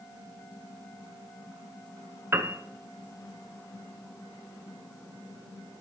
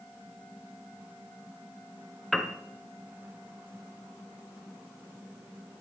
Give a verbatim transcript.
(no speech)